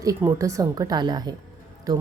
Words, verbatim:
एक मोठं संकट आलं आहे. तो